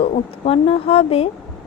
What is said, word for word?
উৎপন্ন হবে